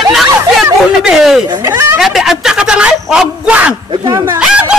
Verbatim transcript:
Na se boni be. E be atakata ngai ogwan.